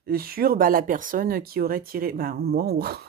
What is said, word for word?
sur bah, la personne qui aurait tiré, bah, moi ou